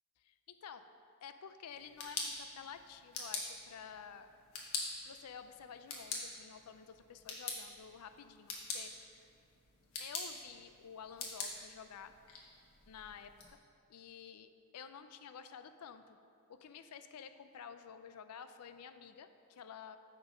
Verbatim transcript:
Então, é porque ele não é muito apelativo, eu acho, pra você observar de longe, assim, ou pelo menos outra pessoa jogando rapidinho. Porque eu vi o Alan Zoltan jogar na época e eu não tinha gostado tanto. O que me fez querer comprar o jogo e jogar foi minha amiga, que ela